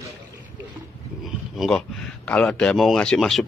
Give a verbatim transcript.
Monggo kalau ada mau ngasih masuk